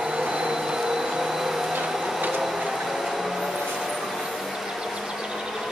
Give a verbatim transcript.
(no speech)